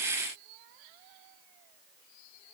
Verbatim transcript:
(no speech)